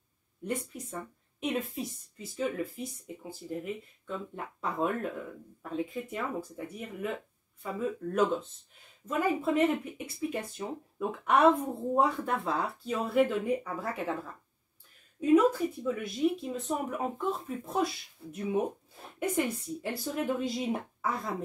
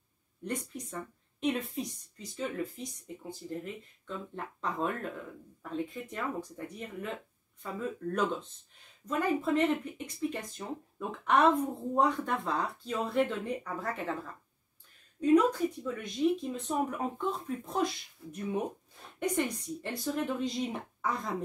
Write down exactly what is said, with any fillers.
l'Esprit Saint et le Fils, puisque le Fils est considéré comme la parole euh, par les chrétiens, donc c'est-à-dire le fameux Logos. Voilà une première explication, donc avoir davar, qui aurait donné abracadabra. Une autre étymologie qui me semble encore plus proche du mot est celle-ci. Elle serait d'origine araméenne.